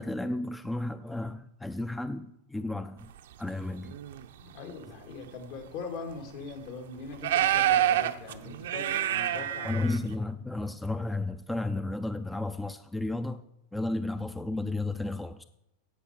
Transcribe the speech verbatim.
هتلاقي لعيبه برشلونه حتى عايزين حل يجروا على على يامال. ايوه دي حقيقة. طب الكورة بقى المصرية انت بقى بما انك انت بتشجع انا بص الريال يعني، انا الصراحه يعني مقتنع ان الرياضه اللي بنلعبها في مصر دي رياضه، الرياضه اللي بيلعبوها في اوروبا دي رياضه تانية خالص.